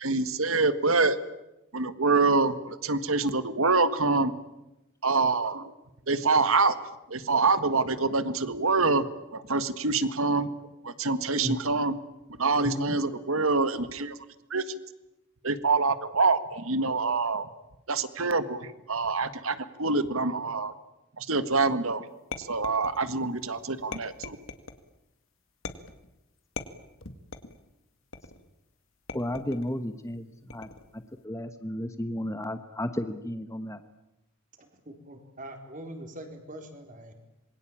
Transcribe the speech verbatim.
And he said, but when the world, when the temptations of the world come, um, they fall out. They fall out of the wall. They go back into the world. When persecution come, when temptation come, when all these things of the world and the cares of these riches, they fall out the wall. And you know, uh, that's a parable. Uh, I can I can pull it, but I'm uh, I'm still driving though. So uh, I just want to get y'all take on that too. Well, I'll get Mosey chance. I, I took the last one. Unless you want to, I'll, I'll take it again. Don't matter. Uh, what was the second question? I